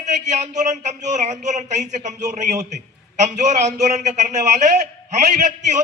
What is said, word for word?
कि आंदोलन कमजोर, आंदोलन कहीं से कमजोर नहीं होते। कमजोर आंदोलन के करने वाले हम ही व्यक्ति होते।